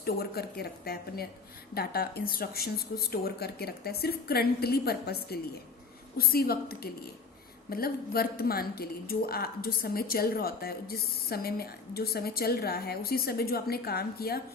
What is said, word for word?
store करके रखता है, अपने डाटा इंस्ट्रक्शंस को स्टोर करके रखता है सिर्फ करंटली पर्पस के लिए, उसी वक्त के लिए, मतलब वर्तमान के लिए, जो आ, जो समय चल रहा होता है, जिस समय में जो समय चल रहा है उसी समय जो आपने काम किया